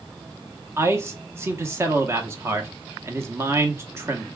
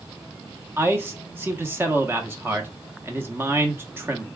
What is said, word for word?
Ice seemed to settle about his heart, and his mind trembled.